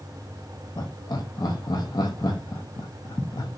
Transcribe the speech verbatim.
(no speech)